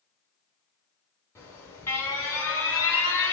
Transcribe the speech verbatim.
(no speech)